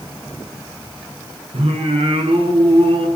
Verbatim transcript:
(no speech)